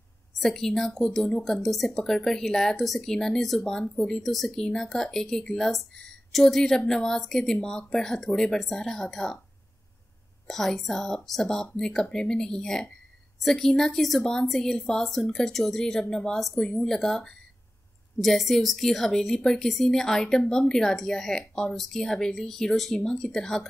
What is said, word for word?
सकीना को दोनों कंधों से पकड़कर हिलाया तो सकीना ने जुबान खोली तो सकीना का एक एक लफ्ज चौधरी रबनवाज के दिमाग पर हथौड़े बरसा रहा था। भाई साहब, सब अपने कमरे में नहीं है। सकीना की जुबान से ये अल्फाज सुनकर चौधरी रबनवाज को यूं लगा जैसे उसकी हवेली पर किसी ने आइटम बम गिरा दिया है और उसकी हवेली हिरोशिमा की तरह